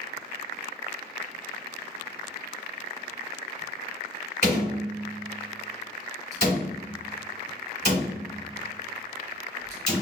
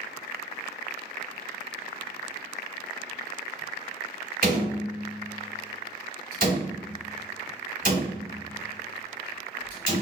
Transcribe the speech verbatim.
(no speech)